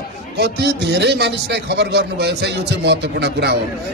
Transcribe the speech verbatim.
कति धेरै मानिसलाई खबर गर्नुभएछ यो चाहिँ महत्त्वपूर्ण कुरा हो।